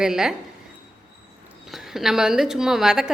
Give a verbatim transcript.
இல்லை நம்ம வந்து சும்மா வதக்க